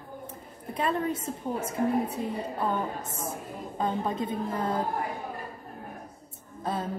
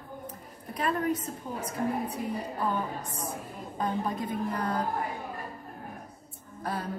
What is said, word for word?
The gallery supports community arts um, by giving uh, um,